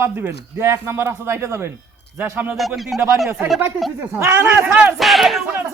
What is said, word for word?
বাদ দিবেন যে এক নাম্বার রাস্তা যাইতে যাবেন, যা সামনে দেখবেন তিনটা বাড়ি আছে। না না স্যার স্যার